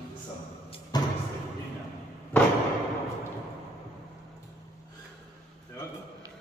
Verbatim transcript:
So,